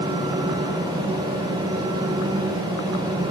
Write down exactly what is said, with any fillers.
(no speech)